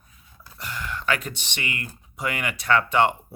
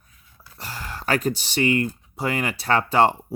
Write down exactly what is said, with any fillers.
I could see putting a tapped out